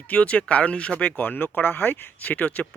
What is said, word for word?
দ্বিতীয় যে কারণ হিসাবে গণ্য করা হয় সেটি হচ্ছে